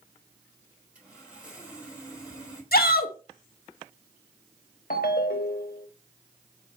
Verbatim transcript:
No!